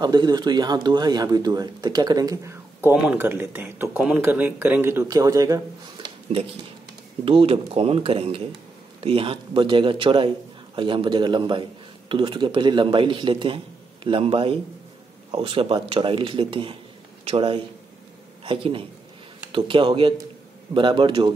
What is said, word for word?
अब देखिए दोस्तों यहाँ दो है, यहाँ भी दो है, तो क्या करेंगे कॉमन कर लेते हैं। तो कॉमन करने करेंगे तो क्या हो जाएगा, देखिए दो जब कॉमन करेंगे तो यहाँ बच जाएगा चौड़ाई और यहाँ बच जाएगा लंबाई। तो दोस्तों क्या पहले लंबाई लिख लेते हैं, लंबाई, और उसके बाद चौड़ाई लिख लेते हैं, चौड़ाई, है कि नहीं। तो क्या हो गया, बराबर जो हो